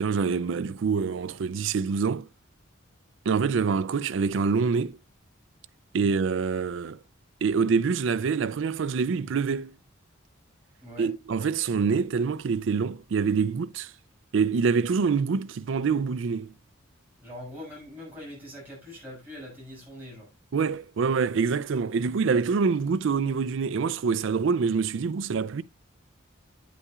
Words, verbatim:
Non, j'avais bah, du coup euh, entre dix et douze ans. Et en fait, j'avais un coach avec un long nez. Et, euh, et au début, je l'avais, la première fois que je l'ai vu, il pleuvait. Ouais. Et en fait, son nez, tellement qu'il était long, il y avait des gouttes. Et il avait toujours une goutte qui pendait au bout du nez. Genre, en gros, même, même quand il mettait sa capuche, la pluie, elle atteignait son nez, genre. Ouais, ouais, ouais, exactement. Et du coup, il avait toujours une goutte au niveau du nez. Et moi, je trouvais ça drôle, mais je me suis dit, bon, c'est la pluie.